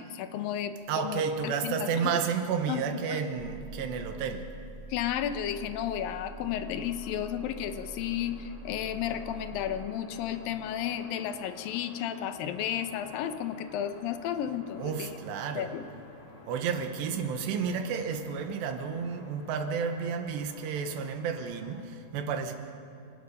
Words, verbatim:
O sea, como de... Ah, ok, tú gastaste más en comida que en, que en el hotel. Claro, yo dije, no, voy a comer delicioso porque eso sí, eh, me recomendaron mucho el tema de, de las salchichas, la cerveza, ¿sabes? Como que todas esas cosas. Entonces, Uf, sí, claro. Oye, riquísimo. Sí, mira que estuve mirando un, un par de Airbnbs que son en Berlín. Me parece